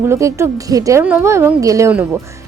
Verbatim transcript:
এগুলোকে একটু ঘেটেও নেবো এবং গেলেও নেবো।